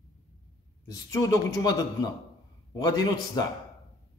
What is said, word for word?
زدتو دوك نتوما ضدنا وغادي نوض الصداع.